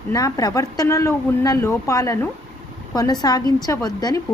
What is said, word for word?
నా ప్రవర్తనలో ఉన్న లోపాలను కొనసాగించవద్దని